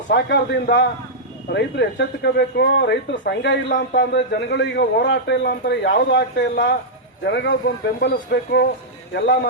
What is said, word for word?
ಸಹಕಾರದಿಂದ ರೈತರು ಎಚ್ಚೆತ್ತುಕೋಬೇಕು. ರೈತರ ಸಂಘ ಇಲ್ಲ ಅಂತ ಅಂದರೆ ಜನಗಳಿಗೆ ಹೋರಾಟ ಇಲ್ಲ ಅಂತಾರೆ, ಯಾವುದೂ ಆಗ್ತಾ ಇಲ್ಲ. ಜನಗಳು ಬಂದು ಬೆಂಬಲಿಸಬೇಕು ಎಲ್ಲ.